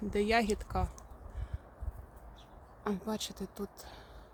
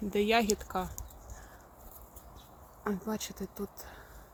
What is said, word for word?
де ягідка. Бачите, тут